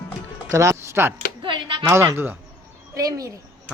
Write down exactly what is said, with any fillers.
चला स्टार्ट. नाव सांग तुझं. प्रेमी रे.